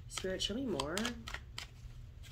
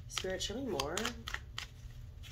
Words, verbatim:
Spirit, show me more.